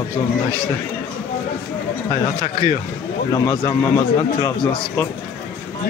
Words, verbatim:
Trabzon'da işte hayat akıyor. Ramazan Mamazan Trabzonspor.